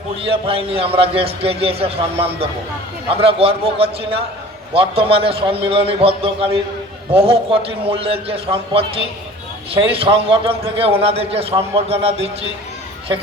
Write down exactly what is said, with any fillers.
কুড়িয়ে পাইনি আমরা যে স্টেজে এসে সম্মান দেব। আমরা গর্ব করছি না বর্তমানে সম্মিলনী ভদ্রকালীর বহু কোটি মূল্যের যে সম্পত্তি সেই সংগঠন থেকে ওনাদের যে সম্বর্ধনা দিচ্ছি